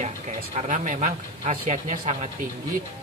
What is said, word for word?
ya guys, karena memang khasiatnya sangat tinggi